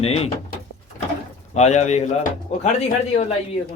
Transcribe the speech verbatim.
ਨਹੀਂ ਆ ਜਾ ਵੇਖ ਲਾ ਉਹ ਖੜ ਜੀ ਖੜ ਜੀ ਉਹ ਲਾਈ ਵੀ